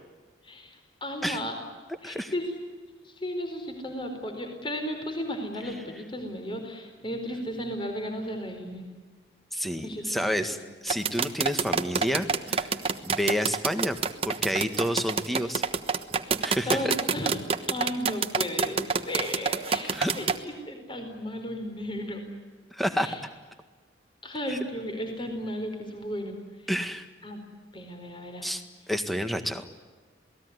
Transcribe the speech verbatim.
Ajá. Sí, sí, necesito su apoyo. Pero ahí me puse a imaginar los pollitos y me dio, me dio tristeza en lugar de ganas de reírme. Sí, Mucha sabes, tristeza. si tú no tienes familia, ve a España, porque ahí todos son tíos. ¿Sabes? Ay, no puede ser. Qué chiste tan malo y negro. Ay, Dios mío, es tan malo que es bueno. A ver, a ver, a ver, a ver. Estoy enrachado.